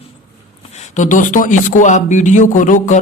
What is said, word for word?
तो दोस्तों इसको आप वीडियो को रोक कर